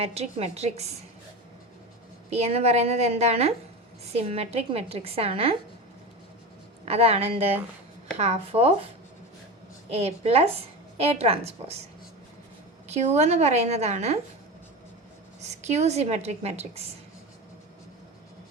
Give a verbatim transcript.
Symmetric matrix. P എന്ന് പറയുന്നത് എന്താണ്? സിമെട്രിക് മെട്രിക്സ് ആണ്. അതാണ് എന്ത്? Half of A plus A transpose. Q എന്ന് പറയുന്നതാണ് സ്ക്യൂ സിമെട്രിക് മെട്രിക്സ്.